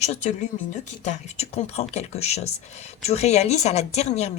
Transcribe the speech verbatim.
chose de lumineux qui t'arrive, tu comprends quelque chose. Tu réalises à la dernière